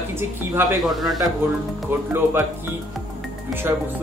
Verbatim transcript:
যে কিভাবে ঘটনাটা ঘটলো বা কি বিষয়বস্তু